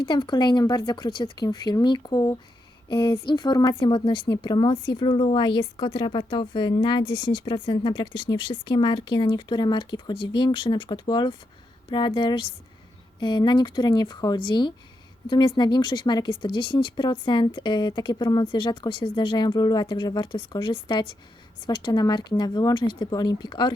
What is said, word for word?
Witam w kolejnym bardzo króciutkim filmiku z informacją odnośnie promocji w Lulua. Jest kod rabatowy na dziesięć procent na praktycznie wszystkie marki. Na niektóre marki wchodzi większy, na przykład Wolf Brothers, na niektóre nie wchodzi. Natomiast na większość marek jest to dziesięć procent. Takie promocje rzadko się zdarzają w Lulua, także warto skorzystać, zwłaszcza na marki na wyłączność typu Olympic Orchid.